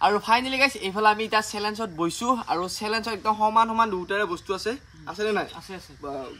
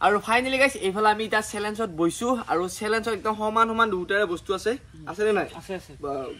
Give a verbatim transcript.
আৰু finally guys এইফালে আমি এটা চ্যালেঞ্জত বইছো আৰু চ্যালেঞ্জত একদম সমান সমান দুটাৰে বস্তু আছে আছে নে নাই আছে আছে